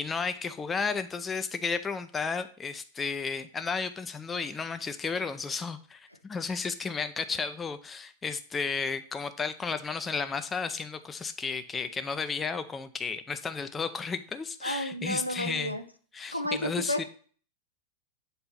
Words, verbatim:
y no hay que jugar. Entonces te quería preguntar, este, andaba yo pensando y no manches, qué vergonzoso. Las veces que me han cachado, este, como tal, con las manos en la masa, haciendo cosas que, que, que no debía o como que no están del todo correctas. Ay, no, no me Este, digas. ¿Cómo y es no sé si, eso?